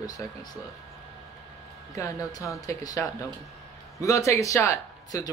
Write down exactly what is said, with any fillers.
seconds left. Got no time to take a shot, don't we? We're gonna take a shot to